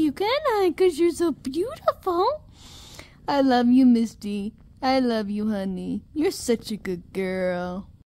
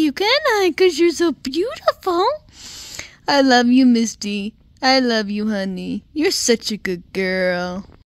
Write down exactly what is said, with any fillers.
You can, because you're so beautiful. I love you, Misty. I love you, honey. You're such a good girl.